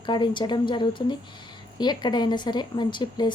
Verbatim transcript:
కాడించడం జరుగుతుంది. ఎక్కడైనా సరే మంచి ప్లేస్